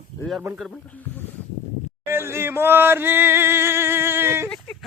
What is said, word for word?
यार बंद कर बंद कर।